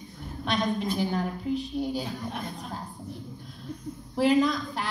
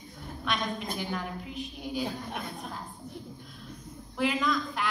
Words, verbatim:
My husband did not appreciate it. I was fascinated. We're not